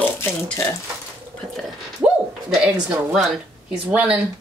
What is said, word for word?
thing to put the, woo, the egg's gonna run. He's running.